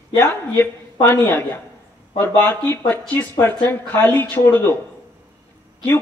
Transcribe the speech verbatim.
या ये पानी आ गया और बाकी पच्चीस परसेंट खाली छोड़ दो। क्यों